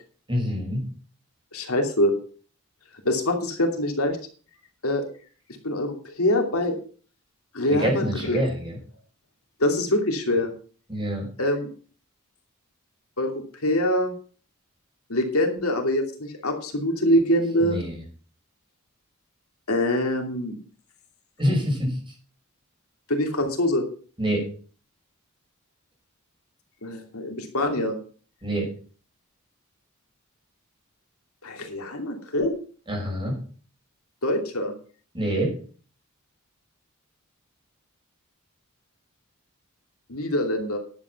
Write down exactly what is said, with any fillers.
Mhm. Scheiße. Es macht das Ganze nicht leicht. Äh, ich bin Europäer bei Real Jetzt ist Madrid. schwer, ja. Das ist wirklich schwer. Ja. Ähm, Europäer, Legende, aber jetzt nicht absolute Legende. Nee. Ähm, bin ich Franzose? Nee. Äh, Spanier? Nee. Bei Real Madrid? Aha. Deutscher? Nee. Niederländer?